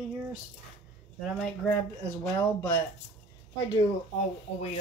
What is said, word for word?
figures that I might grab as well, but if I do, I'll, I'll wait